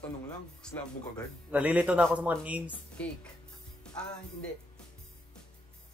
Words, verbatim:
Tanong lang, slabog agad. Nalilito na ako sa mga names. Cake. Ah, hindi.